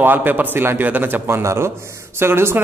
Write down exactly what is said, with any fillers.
Wall papers ఇలాంటివి ఏదైనా చెప్పమన్నారు. సో ఇక్కడ చూసుకుంటే